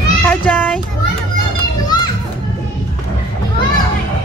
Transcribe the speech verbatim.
Hi, Jai.